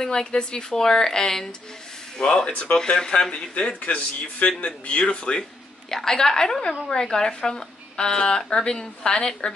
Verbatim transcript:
like this before, and well, it's about damn time that you did, because you fit in it beautifully. Yeah, I got I don't remember where I got it from. Uh, Urban Planet, Urban